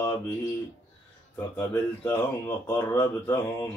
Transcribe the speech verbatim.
फ़क़बिलतहुम व क़र्रबतहुम